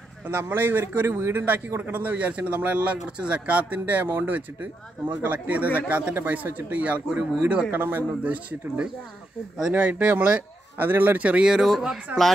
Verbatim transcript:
അപ്പം നമ്മൾ ഇവർക്കൊരു വീടുണ്ടാക്കി കൊടുക്കണം എന്ന് വിചാരിച്ചിട്ട് നമ്മളെല്ലാം കുറച്ച് സക്കാത്തിൻ്റെ എമൗണ്ട് വെച്ചിട്ട് നമ്മൾ കളക്ട് ചെയ്ത സക്കാത്തിൻ്റെ പൈസ വെച്ചിട്ട് ഇയാൾക്കൊരു വീട് വെക്കണം എന്ന് ഉദ്ദേശിച്ചിട്ടുണ്ട്. അതിനായിട്ട് നമ്മൾ അതിനുള്ളൊരു ചെറിയൊരു പ്ലാൻ